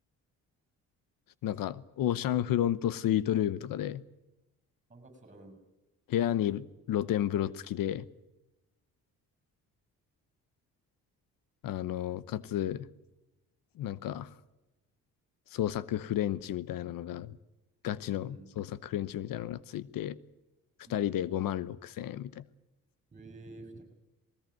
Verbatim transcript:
なんか、オーシャンフロントスイートルームとかで、半額それ、うん。部屋に露天風呂付きで、あの、かつ、なんか、創作フレンチみたいなのが、ガチのうん。創作フレンチみたいなのがついて、二人でごまんろくせんえんみたいな。ええー、二人。